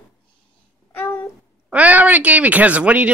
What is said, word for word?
Um. I already gave you kisses. What are you doing?